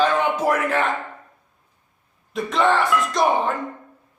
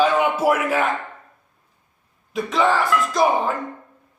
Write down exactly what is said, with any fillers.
And I'm pointing at the glass is gone.